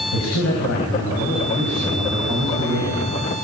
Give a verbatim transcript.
Nessuna pratica, ma lo fa